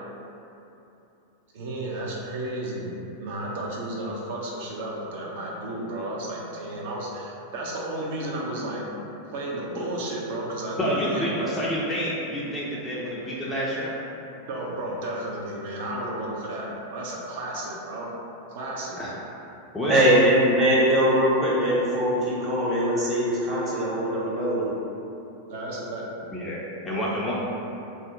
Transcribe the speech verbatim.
Damn, that's crazy. Nah, I thought you was gonna fuck some shit up with that Black Loot, bro. I was like, damn, I was that's the only reason I was like playing the bullshit, bro, because I So knew you they had think like so you think you think that they would have beat the last track? no, bro, definitely, man. I would have went for that. That's a classic, bro. Classic. Well, Hey, and man, yo, real quick, man, before we keep going, man, let's save this content. I'll open up another one. Nah, that's a bet. yeah. And one and one